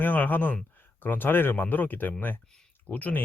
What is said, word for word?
성향을 하는 그런 자리를 만들었기 때문에 꾸준히